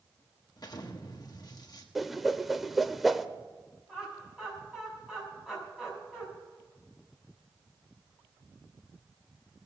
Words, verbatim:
(no speech)